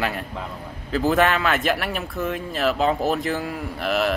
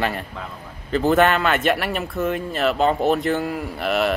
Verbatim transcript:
năng à bà bà bị bù tha mà dạ năng nhâm khơi bom ôn chương